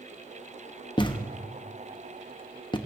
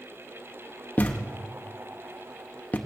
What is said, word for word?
(no speech)